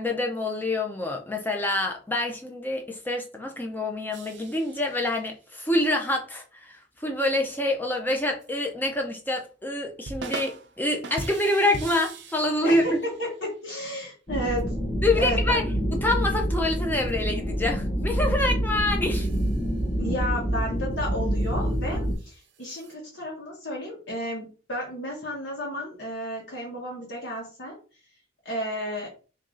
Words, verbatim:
Dedem oluyor mu? Mesela ben şimdi ister istemez kayınbabamın yanına gidince böyle hani full rahat, full böyle şey olabilir. Beşer, ne konuşacağız? I, şimdi I, aşkım beni bırakma falan oluyor. Evet. Dur bir dakika, ben utanmasam tuvalete de Emre'yle gideceğim. Beni bırakma hani. Ya bende de oluyor ve işin kötü tarafını söyleyeyim. Ee, ben mesela ne zaman e, kayınbabam bize gelse e,